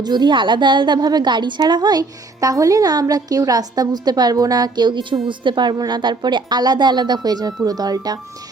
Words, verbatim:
যদি আলাদা আলাদাভাবে গাড়ি ছাড়া হয় তাহলে না আমরা কেউ রাস্তা বুঝতে পারবো না, কেউ কিছু বুঝতে পারবো না, তারপরে আলাদা আলাদা হয়ে যাবে পুরো দলটা।